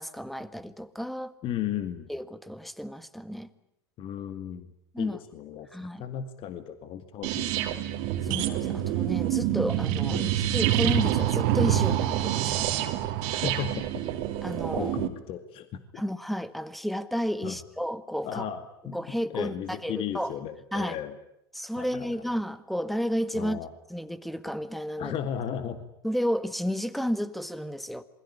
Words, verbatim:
捕まえたりとかっうんていうことをしてましたね。うん。うん。いいなので、ですね。もうはい。魚つかみとか本当楽しいですよね。そうなんですよ。あとね、ずっと、あの、石、子供たちはずっと石を投げてました。あの、黙々と。あの、はい、あの、平たい石を、こう、か、ああ、こう平行ええ、に投げ水切ると、りですよね。はい、ええ。そはいはい。れが、こう、誰が一番上あ手にできるかみたいなので、あ。それをいち、にじかんずっとするんですよ。